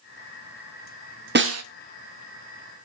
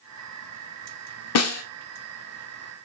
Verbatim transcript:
(no speech)